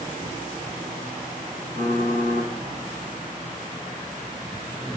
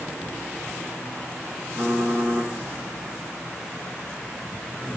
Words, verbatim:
(no speech)